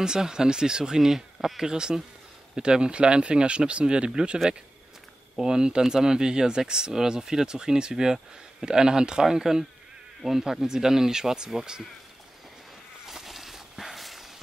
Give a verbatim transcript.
Dann ist die Zucchini abgerissen. Mit dem kleinen Finger schnipsen wir die Blüte weg. Und dann sammeln wir hier sechs oder so viele Zucchinis, wie wir mit einer Hand tragen können. Und packen sie dann in die schwarze Boxen.